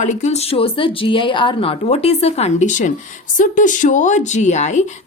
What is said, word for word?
molecules shows the G I R naught. What is the condition? So to show G I,